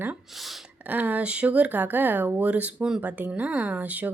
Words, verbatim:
షుగర్కాக ஒரு ஸ்பூன் பார்த்திங்கன்னா சுகர்